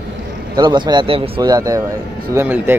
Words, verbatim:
चलो बस में जाते हैं, फिर सो जाते हैं भाई, सुबह मिलते हैं।